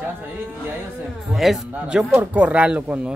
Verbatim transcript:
Y ya ellos se es, yo por corral lo conozco.